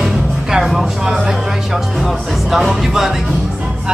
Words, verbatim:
Carvão, chamava Vectron Shock, nossa, esse dá bom de banda, hein?